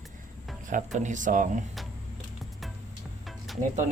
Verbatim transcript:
ครับต้นที่สองอันนี้ต้น